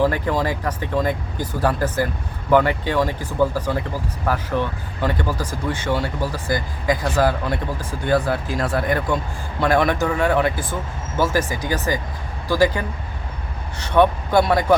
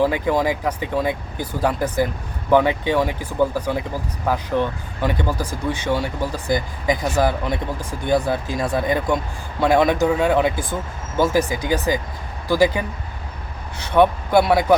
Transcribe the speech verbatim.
অনেকে অনেক কাছ থেকে অনেক কিছু জানতেছেন বা অনেকে অনেক কিছু বলতেছে, অনেকে বলতেছে পাঁচশো, অনেকে বলতেছে দুইশো, অনেকে বলতেছে এক হাজার, অনেকে বলতেছে দুই হাজার, তিন হাজার, এরকম মানে অনেক ধরনের অনেক কিছু বলতেছে, ঠিক আছে। তো দেখেন সব মানে